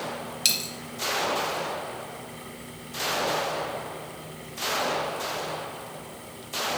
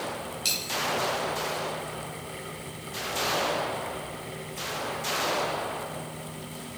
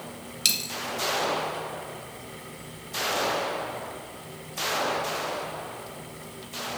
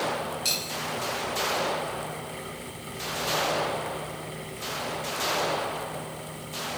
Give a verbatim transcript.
(no speech)